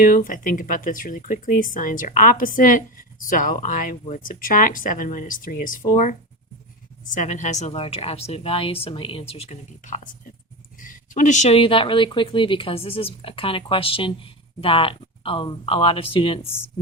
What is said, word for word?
If I think about this really quickly, signs are opposite, so I would subtract. seven minus three is four. seven has a larger absolute value, so my answer is going to be positive. Just wanted to show you that really quickly because this is a kind of question that um, a lot of students